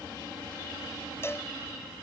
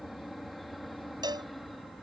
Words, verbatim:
(no speech)